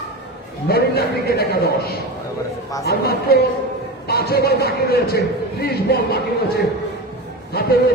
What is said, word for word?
মরিনা cricket একাদশ আর মাত্র পাঁচ ওভার বাকি রয়েছে, ত্রিশ বল বাকি রয়েছে হাতে।